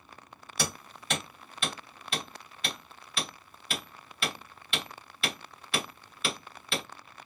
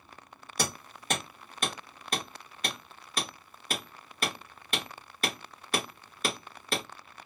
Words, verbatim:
(no speech)